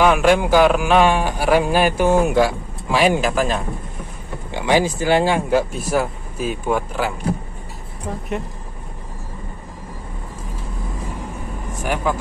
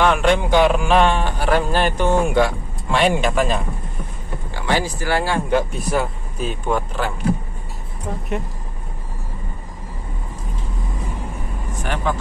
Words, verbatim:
Rem karena remnya itu nggak main katanya, nggak main istilahnya, nggak bisa dibuat rem. Oke, okay. Saya pakai